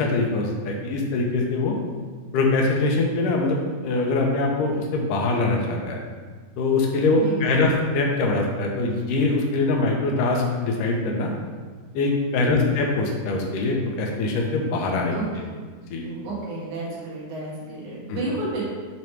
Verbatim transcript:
तरीका हो सकता है कि इस तरीके से वो प्रोक्रेस्टिनेशन पे ना मतलब अ, अगर अपने आप को उससे बाहर लाना चाहता है, तो उसके लिए वो पहला स्टेप क्या बढ़ा सकता है? तो ये उसके लिए ना माइक्रो टास्क डिसाइड करना एक पहला स्टेप हो सकता है उसके लिए प्रोक्रेस्टिनेशन से बाहर आने के लिए। जी। हुँ, हुँ। बिल्कुल, बिल्कुल।